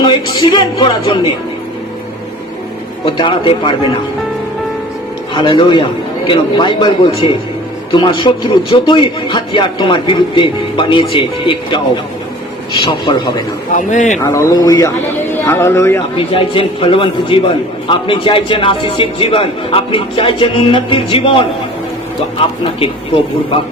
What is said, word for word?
Accident করার জন্য ও দাঁড়াতে পারবে না। হালেলুয়া। কেন বাইবেল বলছে তোমার শত্রু যতই হাতিয়ার তোমার বিরুদ্ধে বানিয়েছে একটাও সফল হবে না। আমেন। Hallelujah, hallelujah. আপনি চাইছেন ফলবন্ত জীবন, আপনি চাইছেন আশীষিত জীবন, আপনি চাইছেন উন্নতির জীবন, তো আপনাকে প্রভুর